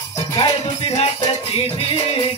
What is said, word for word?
काय तुझी हाताची